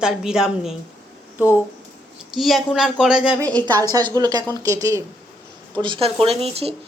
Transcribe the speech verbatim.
তার বিরাম নেই। তো কি এখন আর করা যাবে, এই তালশাঁসগুলোকে এখন কেটে পরিষ্কার করে নিয়েছি।